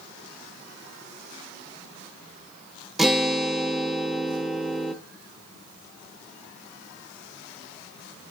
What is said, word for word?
(no speech)